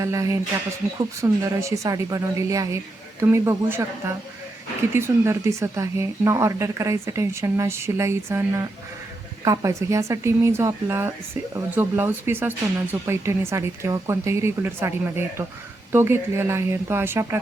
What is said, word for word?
आहे त्यापासून खूप सुंदर अशी साडी बनवलेली आहे. तुम्ही बघू शकता किती सुंदर दिसत आहे. ना ऑर्डर करायचं टेन्शन, ना शिलाईचं, ना कापायचं. ह्यासाठी मी जो आपला जो ब्लाऊज पीस असतो ना, जो पैठणी साडीत किंवा कोणत्याही रेग्युलर साडीमध्ये येतो तो घेतलेला आहे. तो अशा प्रकारे